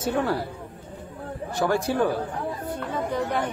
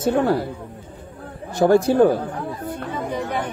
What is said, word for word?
ছিল না, সবাই ছিল।